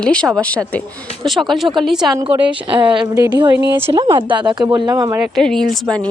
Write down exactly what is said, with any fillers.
সবার সাথে। তো সকাল সকালই চান করে রেডি হয়ে নিয়েছিলাম আর দাদাকে বললাম আমার একটা রিলস বানিয়ে